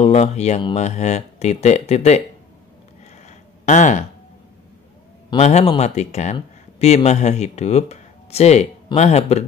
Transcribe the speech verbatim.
Allah yang maha titik-titik. A. Maha mematikan. B. Maha hidup. C. Maha berdiri.